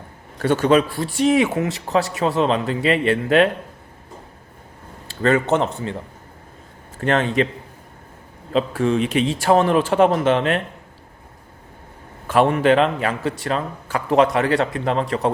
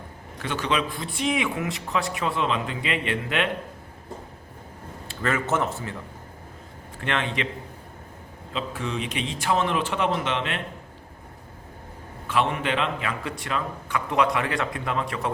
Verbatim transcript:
그래서 그걸 굳이 공식화시켜서 만든 게 얘인데 외울 건 없습니다. 그냥 이게 그 이렇게 이 차원으로 쳐다본 다음에 가운데랑 양끝이랑 각도가 다르게 잡힌다만 기억하고